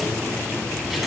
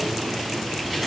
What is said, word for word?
(no speech)